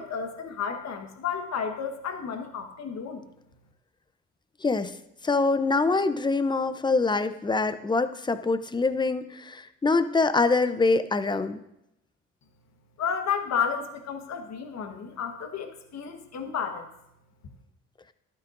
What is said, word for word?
us in hard times, while titles and money often don't. Yes, so now I dream of a life where work supports living, not the other way around. Well, that balance becomes a dream only after we experience imbalance.